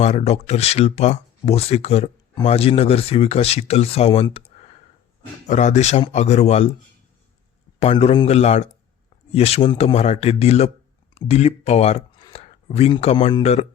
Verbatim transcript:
doctor Shilpa Bhosekar, माजी नगरसेविका शीतल सावंत, राधेश्याम अगरवाल, पांडुरंग लाड, यशवंत मराठे, Dilip Dilip Pawar, wing commander